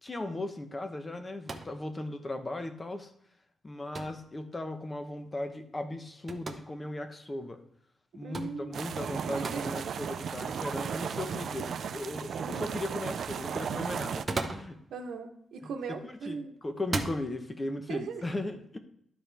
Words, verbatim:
tinha almoço em casa já, né? Voltando do trabalho e tal. Mas eu tava com uma vontade absurda de comer um yakisoba. Muita, muita vontade de comer yakisoba de carne. Eu não sei o que eu, eu só queria comer yakisoba, não queria comer nada. Uhum. E comeu? Eu curti. Comi, comi. Fiquei muito feliz.